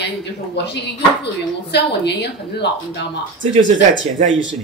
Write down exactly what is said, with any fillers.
就是我是一个优秀的员工，虽然我年龄很老，你知道吗？这就是在潜在意识里。